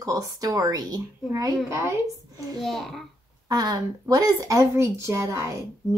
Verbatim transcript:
cool story, right, guys? Yeah. Um, what does every Jedi mean?